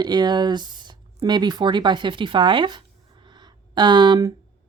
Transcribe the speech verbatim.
is maybe forty by fifty-five. Um,